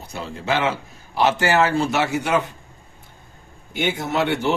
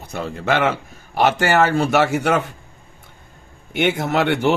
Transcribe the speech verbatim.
बहरहाल आते हैं आज मुद्दा की तरफ। एक हमारे दोस्त